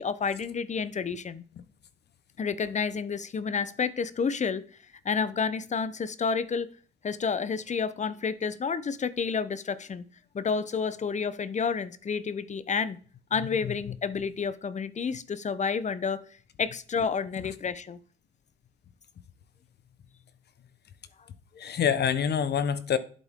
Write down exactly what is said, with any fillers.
of identity and tradition. Recognizing this human aspect is crucial, and Afghanistan's historical histo- history of conflict is not just a tale of destruction, but also a story of endurance, creativity, and unwavering ability of communities to survive under extraordinary pressure. Yeah, and you know, one of the